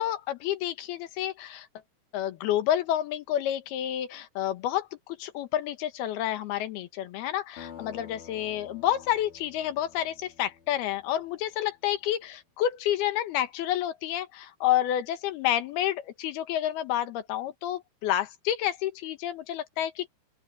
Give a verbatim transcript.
अभी देखिए जैसे ग्लोबल वार्मिंग को लेके अ, बहुत कुछ ऊपर नीचे चल रहा है हमारे नेचर में, है ना? मतलब जैसे बहुत सारी चीजें हैं, बहुत सारे ऐसे फैक्टर हैं, और मुझे ऐसा लगता है कि कुछ चीजें ना नेचुरल होती हैं। और जैसे मैनमेड चीजों की अगर मैं बात बताऊं तो प्लास्टिक ऐसी चीज है, मुझे लगता है कि